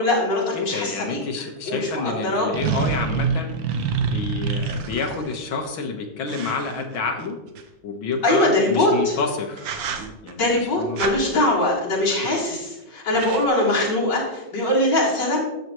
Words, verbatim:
لأ مراتُه هي مش آآ حاسة يعني أنتِ بيه، ش هي مش شايفة إن ال مقدّراه. الAI عامةً بي بياخد الشخص اللي بيتكلم معاه على قد عقله، أيوه وبيبقى ده مش Robot منتصف، ده يعني Robot هو مالوش دعوة، ده مش حاسس، أنا باقول له: "أنا مخنوقة." بيقول لي: "لأ سلام."